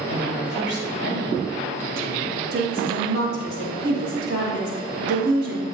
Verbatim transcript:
First, takes us not to the same quickest extravagance, delusion,